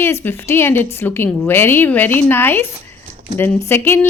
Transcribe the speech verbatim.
is fifty and it's looking very very nice. Then second